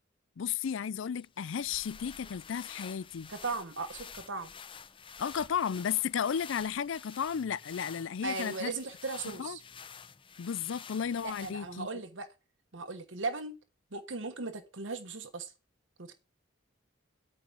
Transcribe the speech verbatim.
بصي عايزه اقول لك اهش كيكه اكلتها في حياتي. كطعم اقصد كطعم. اه كطعم، بس كاقول لك على حاجه كطعم لا لا لا, لا. هي كانت ايوه لازم تحط لها صوص. بالظبط، الله ينور لا لا ما عليكي. هقول لك بقى، ما هقول لك اللبن ممكن ممكن ما تاكلهاش بصوص اصلا.